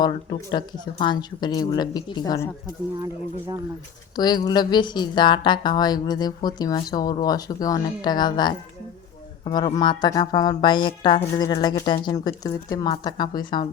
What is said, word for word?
ফল টুকটাক কিছু পান সুপারি এগুলো বিক্রি করে। তো এগুলো বেশি যা টাকা হয় এগুলো দিয়ে প্রতি মাসে ওর অসুখে অনেক টাকা যায়। আবার মাথা কাঁপা আমার ভাই একটা আসলে যেটা লাগে টেনশন করতে করতে মাথা কাঁপুইছে আমার